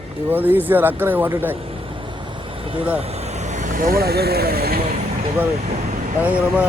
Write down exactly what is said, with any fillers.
இது வந்து ஈஸியாக அக்கறை வாட்டுட்டேன் கூட எவ்வளோ அகறை ரொம்ப பயங்கரமாக